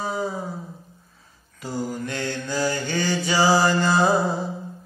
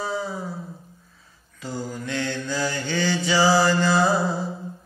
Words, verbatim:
तूने नहीं जाना